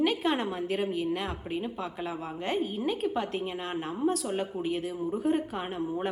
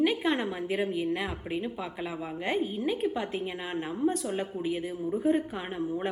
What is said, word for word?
இன்னைக்கான மந்திரம் என்ன அப்படின்னு பார்க்கலாம் வாங்க. இன்னைக்கு பார்த்தீங்கன்னா நம்ம சொல்லக்கூடியது முருகருக்கான மூல